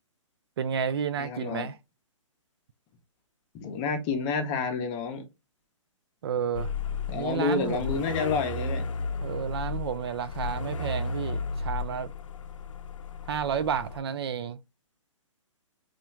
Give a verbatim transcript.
เป็นไงพี่น่ากินไหมโหน่ากินน่าทานเลยน้องเอออันลอนี้งดูร้านเดี๋ยวลองดูน่าจะอร่อยเลยเออร้านผมเนี่ยราคาไม่แพงพี่ชามละห้าร้อยบาทเท่านั้นเอง